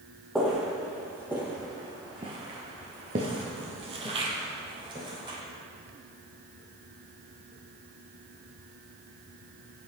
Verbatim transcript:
(no speech)